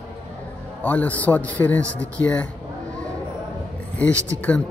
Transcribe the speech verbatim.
Olha só a diferença de que é este canteiro.